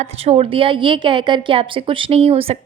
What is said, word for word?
साथ छोड़ दिया ये कहकर कि आपसे कुछ नहीं हो सकता।